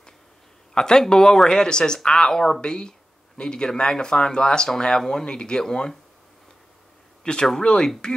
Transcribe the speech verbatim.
I think below her head it says I R B. Need to get a magnifying glass. Don't have one. Need to get one. Just a really beautiful